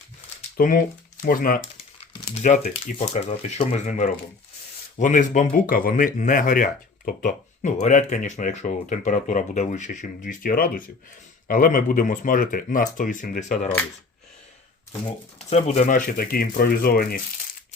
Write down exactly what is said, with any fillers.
Тому можна взяти і показати, що ми з ними робимо. Вони з бамбука, вони не горять. Тобто, ну, горять, звісно, якщо температура буде вища, ніж двісті градусів. Але ми будемо смажити на сто вісімдесят градусів. Тому це буде наші такі імпровізовані